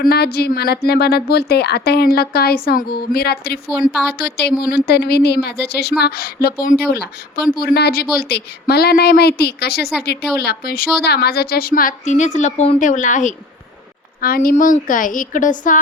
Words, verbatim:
पूर्णाजी मनातल्या मनात बोलते, आता ह्यांना काय सांगू, मी रात्री फोन पाहत होते म्हणून तन्वीने माझा चष्मा लपवून ठेवला. पण पूर्णाजी बोलते, मला नाही माहिती कशासाठी ठेवला, पण शोधा, माझा चष्मा तिनेच लपवून ठेवला आहे. आणि मग काय, इकडं सा